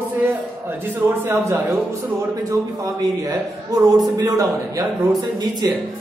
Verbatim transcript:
से जिस रोड से आप जा रहे हो उस रोड पे जो भी फार्म एरिया है वो रोड से बिलो डाउन है या रोड से नीचे है।